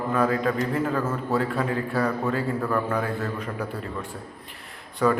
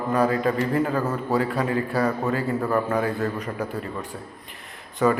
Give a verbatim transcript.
আপনার এটা বিভিন্ন রকমের পরীক্ষা নিরীক্ষা করে কিন্তু আপনার এই জৈব সারটা তৈরি করছে। সো